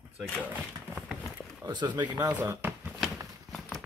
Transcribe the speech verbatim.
It's like a, oh, it says Mickey Mouse on it.